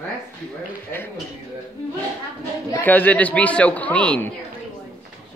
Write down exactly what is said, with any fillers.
Because it'd just be so clean.